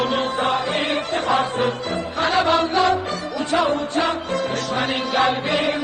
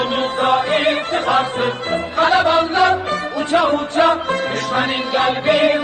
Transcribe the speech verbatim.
Yolunda iltifatı karavanlar uça uça düşmanın kalbi